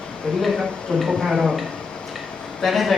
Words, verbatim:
ไปเรื่อยๆครับจนครบห้ารอบแต่ใน